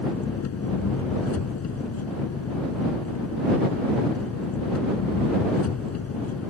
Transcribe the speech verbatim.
(no speech)